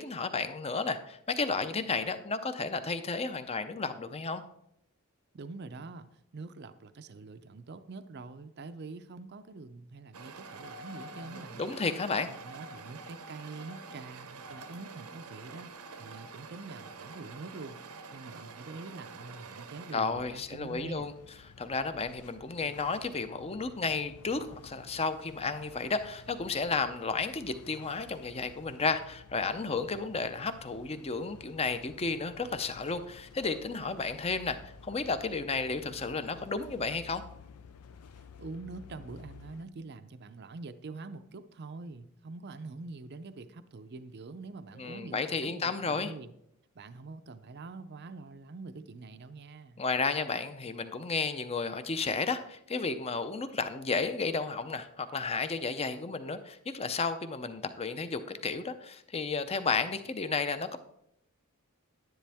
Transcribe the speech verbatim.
Xin hỏi bạn nữa nè, mấy cái loại như thế này đó, nó có thể là thay thế hoàn toàn nước lọc được hay không? Đúng rồi đó, nước lọc là cái sự lựa chọn tốt nhất rồi, tại vì không có cái đường hay là gây chất bảo quản gì hết trơn á bạn. Đúng thiệt hả bạn? Ngoài ra thì nước trái cây, nước trà hoặc là cái nước mà có vị đó thì à, cũng tính là bảo vệ nước luôn. Nhưng mà bạn phải chú ý là hạn chế dùng nhiều Rồi, sẽ lưu ý thôi. luôn. Thật ra đó bạn thì mình cũng nghe nói cái việc mà uống nước ngay trước hoặc là sau khi mà ăn như vậy đó, nó cũng sẽ làm loãng cái dịch tiêu hóa trong dạ dày của mình ra, rồi ảnh hưởng cái vấn đề là hấp thụ dinh dưỡng kiểu này kiểu kia nữa, rất là sợ luôn. Thế thì tính hỏi bạn thêm nè, không biết là cái điều này liệu thực sự là nó có đúng như vậy hay không? Uống nước trong bữa ăn á, nó chỉ làm cho bạn loãng dịch tiêu hóa một chút thôi, không có ảnh hưởng nhiều đến cái việc hấp thụ dinh dưỡng nếu mà bạn uống Ừm, điều vậy thì yên độ vừa tâm rồi. thôi. Bạn không có cần phải đó quá lo lắng về cái chuyện này đâu nha. Ngoài ra nha bạn, thì mình cũng nghe nhiều người họ chia sẻ đó, cái việc mà uống nước lạnh dễ gây đau họng nè, hoặc là hại cho dạ dày của mình nữa, nhất là sau khi mà mình tập luyện thể dục các kiểu đó. Thì, ờ, theo bạn đi, cái điều này là nó có